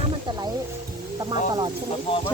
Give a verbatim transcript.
น้ำมันจะไหลมาตลอดใช่ไหม